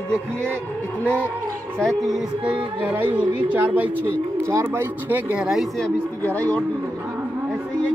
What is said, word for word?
देखिए इतने शायद इसकी गहराई होगी चार बाई छः चार बाई छः गहराई से अब इसकी गहराई और दी जाएगी। ऐसे ये